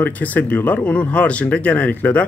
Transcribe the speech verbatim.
kesebiliyorlar. Onun haricinde genellikle de